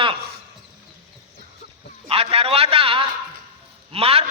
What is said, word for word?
ఆ తర్వాత మార్పు